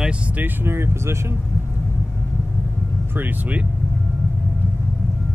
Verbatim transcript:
Nice stationary position. Pretty sweet.